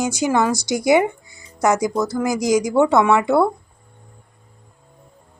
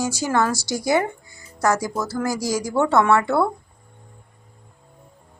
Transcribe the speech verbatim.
নিয়েছি ননস্টিকের, তাতে প্রথমে দিয়ে দিব টমেটো,